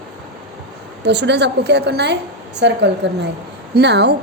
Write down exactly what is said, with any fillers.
तो स्टूडेंट्स आपको क्या करना है, सर्कल करना है। नाउ